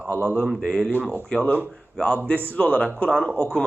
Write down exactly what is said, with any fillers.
alalım, değelim, okuyalım ve abdestsiz olarak Kur'an'ı okumayalım.